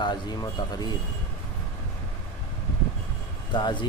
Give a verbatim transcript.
ताज़ीम व तक़रीर। ताज़ीम